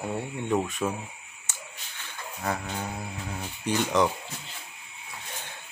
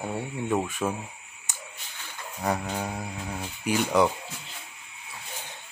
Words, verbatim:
Oh, yung lotion. Ah, peel off.